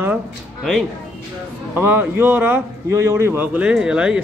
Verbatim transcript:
है अब यो र यो एउटै भएकोले यसलाई